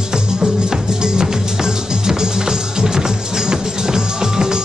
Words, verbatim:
(no speech)